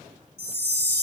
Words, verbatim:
(no speech)